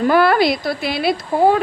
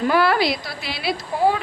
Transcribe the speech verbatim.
mummy तो તેને થોડું